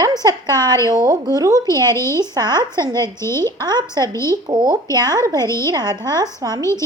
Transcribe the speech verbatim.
परम सत्कार्यो गुरु प्यारी सात संगत जी, आप सभी को प्यार भरी राधा स्वामी जी